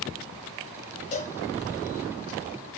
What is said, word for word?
(no speech)